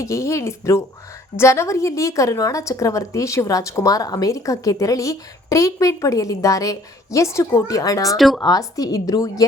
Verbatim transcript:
ಹೇಳಿಸಿದರು. ಜನವರಿಯಲ್ಲಿ ಕರುನಾಡ ಚಕ್ರವರ್ತಿ ಶಿವರಾಜ್ ಕುಮಾರ್ ಅಮೆರಿಕಕ್ಕೆ ತೆರಳಿ ಟ್ರೀಟ್ಮೆಂಟ್ ಪಡೆಯಲಿದ್ದಾರೆ. ಎಷ್ಟು ಕೋಟಿ ಹಣ, ಎಷ್ಟು ಆಸ್ತಿ ಇದ್ರೂ